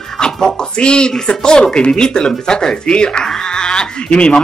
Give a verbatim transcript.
¿A poco sí? Dice, todo lo que viviste lo empezaste a decir. Ah, y mi mamá